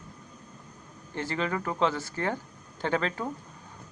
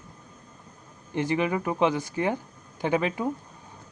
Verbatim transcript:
is equal to two cos square theta by two